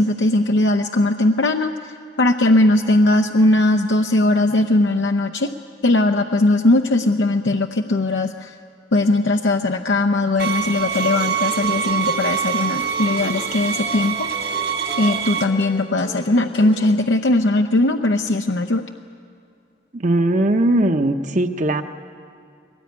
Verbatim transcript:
siempre te dicen que lo ideal es comer temprano para que al menos tengas unas doce horas de ayuno en la noche, que la verdad pues no es mucho, es simplemente lo que tú duras pues mientras te vas a la cama, duermes y luego te levantas al día siguiente para desayunar. Lo ideal es que ese tiempo eh, tú también lo puedas ayunar, que mucha gente cree que no es un ayuno, pero sí es un ayuno. Mm, sí, claro.